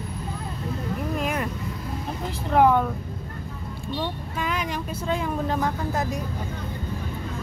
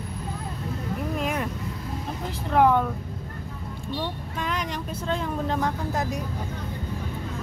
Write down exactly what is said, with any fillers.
Ini yang fish roll. Bukan, yang fish roll yang Bunda makan tadi.